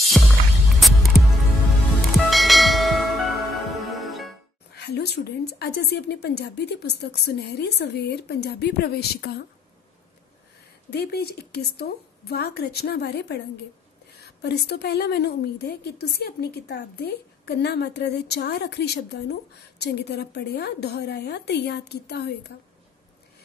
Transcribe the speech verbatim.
Hello students, आज असीं अपनी पंजाबी दी पुस्तक सुनहरी सवेर पंजाबी प्रवेशिका दे पेज इक्कीस तो वाक रचना बारे पढ़ांगे। पर इस तो पहला मैनूं उम्मीद है कि तुसीं अपनी किताब दे कन्ना मात्रा दे चार अखरी शब्दां नूं चंगी तरह पढ़िया, दोहराया ते याद कीता होएगा।